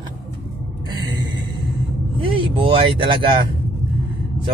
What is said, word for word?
Hey, buhay talaga.